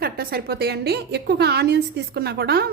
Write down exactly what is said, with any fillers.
కరెక్ట్గా సరిపోతాయండి. ఎక్కువగా ఆనియన్స్ తీసుకున్నా కూడా